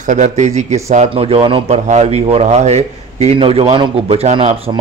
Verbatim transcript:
कदर तेजी के साथ नौजवानों पर हावी हो रहा है कि इन नौजवानों को बचाना आप